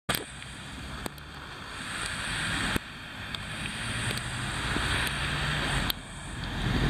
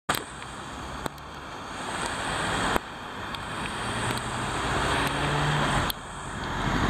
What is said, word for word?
(no speech)